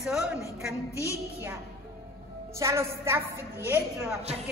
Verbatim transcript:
canticchia, c'ha lo staff dietro a